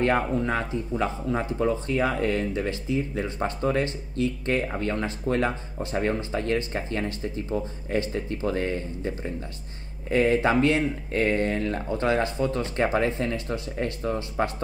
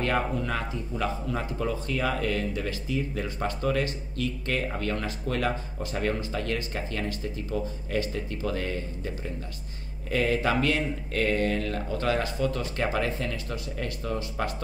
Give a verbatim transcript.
Había una, una tipología eh, de vestir de los pastores y que había una escuela, o sea, había unos talleres que hacían este tipo, este tipo de, de prendas. Eh, también eh, en la, otra de las fotos que aparecen estos, estos pastores